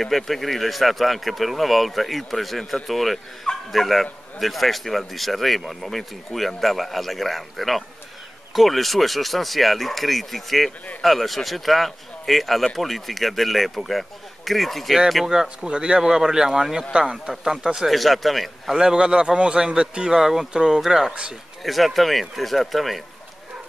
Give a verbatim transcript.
Beppe Grillo è stato anche per una volta il presentatore della, del Festival di Sanremo, al momento in cui andava alla grande, no? Con le sue sostanziali critiche alla società e alla politica dell'epoca. Critiche che... Scusa, di che epoca parliamo? Anni ottanta, ottantasei? Esattamente. All'epoca della famosa invettiva contro Craxi? Esattamente, esattamente.